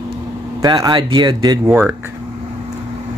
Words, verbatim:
That idea did work.